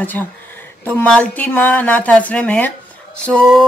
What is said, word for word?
अच्छा, तो मालती माँ अनाथ आश्रम है। सो